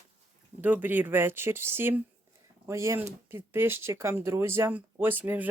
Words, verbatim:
Добрий вечір всім моїм підписчикам, друзям. Ось ми вже